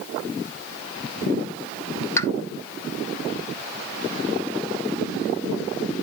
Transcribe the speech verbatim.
(no speech)